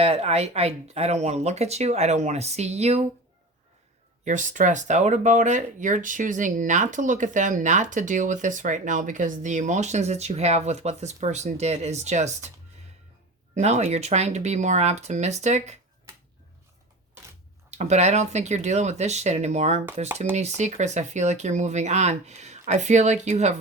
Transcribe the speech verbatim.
I, I, I don't want to look at you. I don't want to see you. You're stressed out about it. You're choosing not to look at them, not to deal with this right now because the emotions that you have with what this person did is just, no, you're trying to be more optimistic. But I don't think you're dealing with this shit anymore. There's too many secrets. I feel like you're moving on. I feel like you have